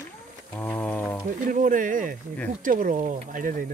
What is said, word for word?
아. 일본에 예. 국적으로 알려져 있는